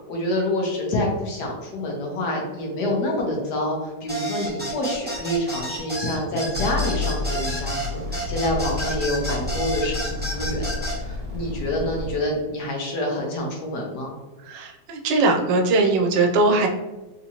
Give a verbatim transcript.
我觉得如果实在不想出门的话，也没有那么的糟。比如说你或许可以尝试一下在家里上这个瑜伽课，现在网上也有蛮多的视频资源的。你觉得呢？你觉得你还是很想出门吗？这两个建议我觉得都还